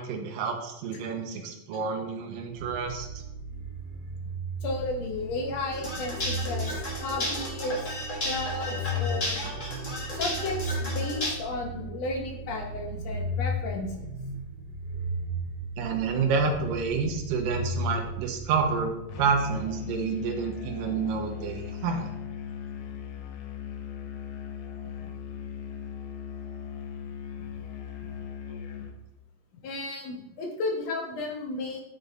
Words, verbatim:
could help students explore new interests. Totally. A I can suggest hobbies, crafts, or subjects based on learning patterns and preferences. And in that way, students might discover passions they didn't even know they had. And it could help them make